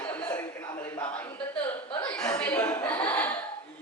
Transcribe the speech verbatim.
Bisa sering kena sama bapak ini. Betul, baru aja komen.